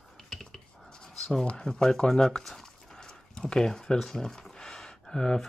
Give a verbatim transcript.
So if I connect, okay, firstly, uh,